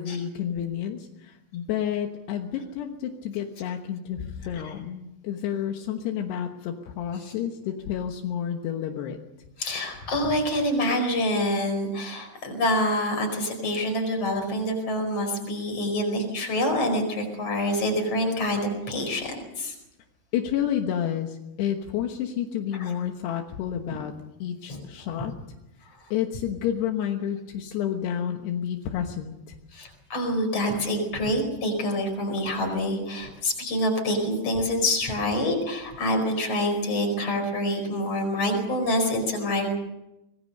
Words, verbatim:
the convenience, but I've been tempted to get back into film. There's something about the process that feels more deliberate. Oh, I can imagine. The anticipation of developing the film must be a unique thrill and it requires a different kind of patience. It really does. It forces you to be more thoughtful about each shot. It's a good reminder to slow down and be present. Oh, that's a great takeaway from a hobby. Speaking of taking things in stride, I've been trying to incorporate more mindfulness into my